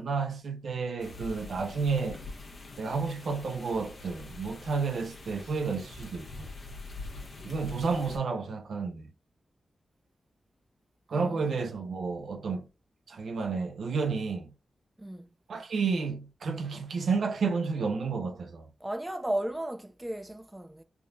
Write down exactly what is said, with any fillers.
나 했을 때 그 나중에 내가 하고 싶었던 것들 못하게 됐을 때 후회가 있을 수도 있고 이건 조삼모사라고 생각하는데 그런 거에 대해서 뭐 어떤 자기만의 의견이 음. 딱히 그렇게 깊게 생각해 본 적이 없는 것 같아서 아니야, 나 얼마나 깊게 생각하는데.